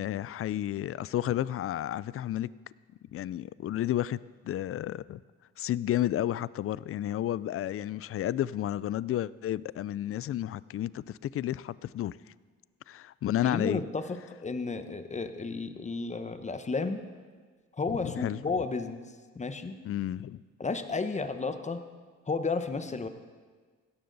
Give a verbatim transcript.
آه، حي اصل هو خلي بالك على فكره احمد مالك يعني اوريدي واخد آه، صيت جامد قوي حتى بره، يعني هو بقى يعني مش هيقدم في المهرجانات دي ولا يبقى من الناس المحكمين. انت تفتكر ليه اتحط في دول؟ بناء على خلينا ايه؟ نتفق ان ال- ال- الافلام هو سوق، حلو. هو بيزنس ماشي، امم. ملهاش اي علاقه هو بيعرف يمثل ولا لأ.